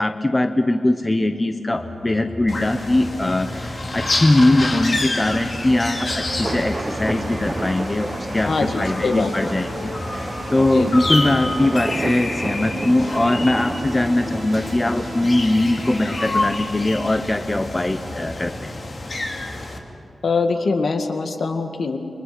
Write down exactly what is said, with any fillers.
आपकी बात भी बिल्कुल सही है कि इसका बेहद उल्टा कि अ, अच्छी नींद होने के कारण ही आप अच्छी से एक्सरसाइज़ भी कर पाएँगे और उसके हाँ आपके जी, फ़ायदे सही भी बात बढ़ है। जाएँगे। तो जी। बिल्कुल मैं आपकी बात से सहमत हूँ और मैं आपसे जानना चाहूँगा कि आप अपनी नींद को बेहतर बनाने के लिए और क्या-क्या उपाय अ, करते हैं? अ, देखिए मैं समझता हूँ कि